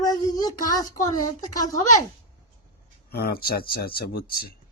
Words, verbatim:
যদি কাজ করে কাজ হবে। আচ্ছা আচ্ছা আচ্ছা বুঝছি।